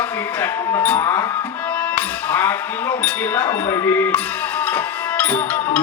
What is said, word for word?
มีแต่ปัญหาหากินโรคกินเหล้าไม่ดี